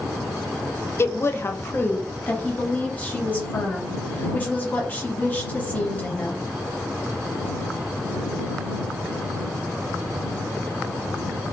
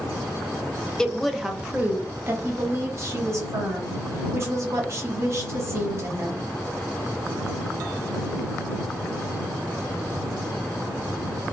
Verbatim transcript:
It would have proved that he believed she was firm, which was what she wished to seem to him.